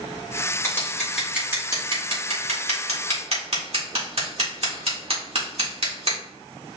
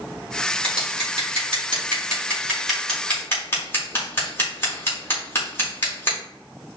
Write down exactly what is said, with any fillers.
(no speech)